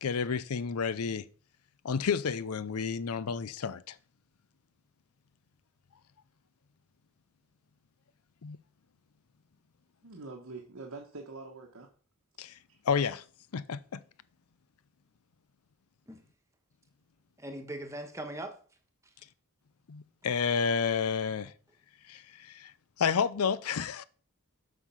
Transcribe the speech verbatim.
get everything ready on Tuesday when we normally start. Lovely. The events take a lot of work, huh? Oh, yeah. Any big events coming up? Uh, I hope not.